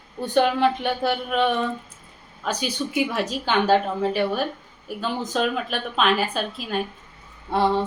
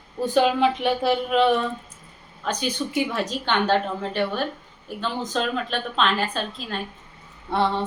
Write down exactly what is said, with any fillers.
उसळ म्हटलं तर अशी सुकी भाजी कांदा टोमॅटोवर, एकदम उसळ म्हटलं तर पाण्यासारखी नाही,